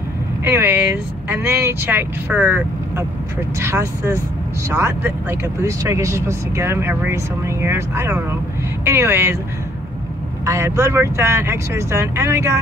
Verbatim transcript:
Anyways, and then he checked for a pertussis shot, that like a booster. I guess you're supposed to get them every so many years. I don't know. Anyways, I had blood work done, x-rays done, and I got